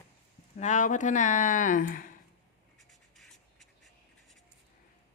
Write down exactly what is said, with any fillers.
ลาวพัฒนา